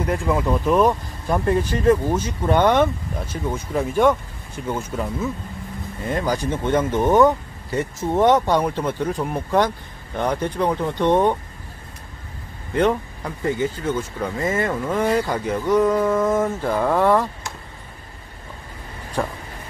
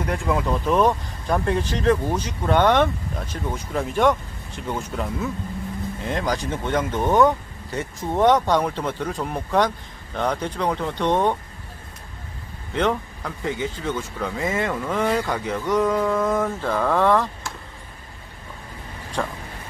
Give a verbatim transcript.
메주방울토마토 잔팩이 칠백오십 그램. 자, 칠백오십 그램이죠? 칠백오십 그램. 예, 맛있는 고당도 대추와 방울토마토를 접목한, 자, 대추 방울토마토 한 팩에 칠백오십 그램에 오늘 가격은, 자, 자,